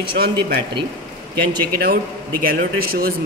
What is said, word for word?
Switch on the battery. You can check it out. The galvanometer shows